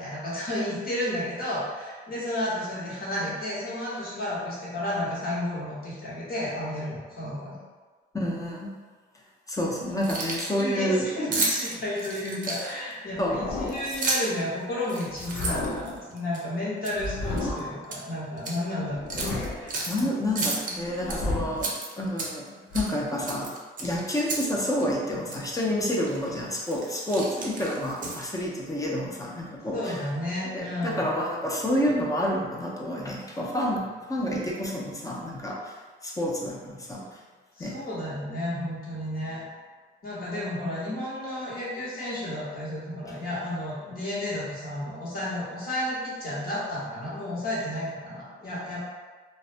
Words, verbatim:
たいなことを言ってるんだけど、で、その後それで離れて、その後しばらくしてからなんかサインボール持ってきてあげてあげるの、その子に。うんうん。そうそう。なんかね、そう遺伝いう、子の違いというか、やっぱ一流になるには心も一流だから、なんかメンタルスポーツというか、なんか何なんだろうね。なん、なんだろうね。なんかその、うん、なんかやっぱさ、野球ってさ、そうは言ってもさ、人に見せるものじゃん、スポーツ。スポーツ、いくらまあアスリートといえどもさ、なんかこそうう、だね。だからまあなんかそういうのもあるのかなと思うよね。やっぱファン、ファンがいてこそのさ、なんかスポーツだからさ、ね。そうだよね、本当にね。なんかでもほら、日本の野球選手だったりすると、ほら、いや、あの、ディーエヌエー だとさ、あの、抑えの、抑えのピッチャーだったのかな、もう抑えてないのかないや、や